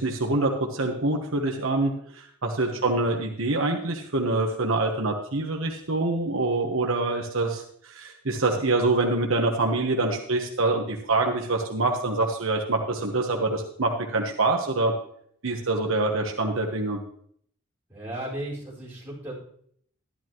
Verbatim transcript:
sich so hundert Prozent gut für dich an. Hast du jetzt schon 'ne Idee eigentlich für 'ne für 'ne alternative Richtung o oder ist das ist das eher so, wenn du mit deiner Familie dann sprichst, da und die fragen dich, was du machst, dann sagst du: „Ja, ich mache das und das, aber das macht mir keinen Spaß“, oder wie ist da so der der Stand der Dinge? Ja, ne, ich also, ich schlucke da